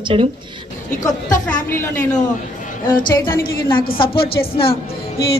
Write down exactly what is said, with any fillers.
వచ్చాడు. ఈ కొత్త ఫ్యామిలీలో నేను చేయడానికి నాకు సపోర్ట్ చేసిన ఈ